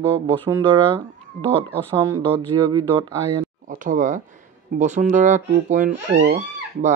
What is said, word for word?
বসুন্ধৰা dot Assam dot G অ' V dot আই N অথবা বসুন্ধৰা two point অ' বা